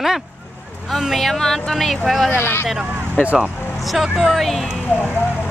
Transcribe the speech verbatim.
Me llamo Anthony y juego delantero. Eso. Choco y...